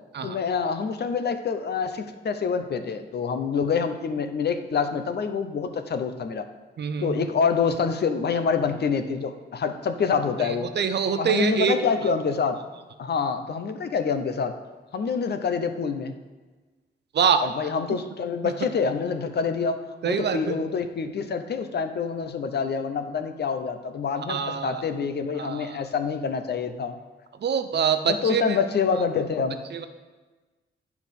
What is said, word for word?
हाँ तो हाँ मैं अ, हम उस टाइम पे लाइक सिक्स या सेवन्थ पे थे, तो हम लोग गए। हम मे- मेरे एक क्लासमेट था भाई, वो बहुत अच्छा दोस्त था मेरा। हम्म हम्म तो हम्म। एक और दोस्त था जिससे भाई हमारी बनती नहीं थी, तो हर सबके साथ होता है नहीं वो। होते ही हो, तो होते ही है हमने पता एक क्या किया उनके साथ। हाँ, तो हमने पता क्या किया उनके साथ। हमने उन्हें धक्का दे दिया पूल में। वाह। और भाई हम तो उस टाइम पे बच्चे थे, हमने उन्हें धक्का दे दिया। वो सही तो बात पी, है। वो तो एक पीटी सर थे उस टाइम पे, उन्होंने उसे बचा लिया, वरना पता नहीं क्या हो जाता। तो बाद में हम हाँ पछताते भी है कि भाई हमें हाँ। ऐसा नहीं करना चाहिए था। वो अ, हम तो उस बच्चे टाइम बच्चे हुआ हाँ, करते थे हम। बच्चे